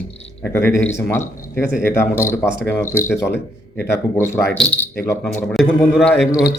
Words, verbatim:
একটা রেডি হয়ে গেছে মাল, ঠিক আছে। এটা মোটামুটি পাঁচ টাকা এমআরপিতে চলে, এটা খুব বড় সড়ো আইটেম। এগুলো আপনার মোটামুটি দেখুন বন্ধুরা, এগুলো হচ্ছে